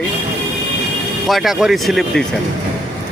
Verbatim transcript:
কয়টা করে স্লিপ দিয়েছেন?